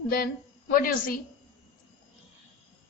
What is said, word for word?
Then what do you see?